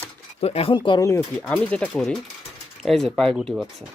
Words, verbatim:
তো এখন করণীয় কি, আমি যেটা করি, এই যে পায়ে গুটি বাঁধছে,